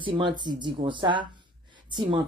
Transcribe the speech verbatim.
Ti menti dit comme ça, ti menti